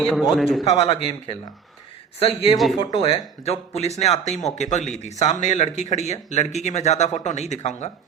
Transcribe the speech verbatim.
ये बहुत झूठा वाला गेम खेलना। सर ये वो फोटो है जो पुलिस ने आते ही मौके पर ली थी। सामने ये लड़की खड़ी है, लड़की की मैं ज्यादा फोटो नहीं दिखाऊंगा,